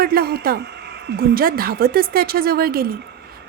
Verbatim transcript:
पडला होता. गुंजा धावतच त्याच्याजवळ गेली.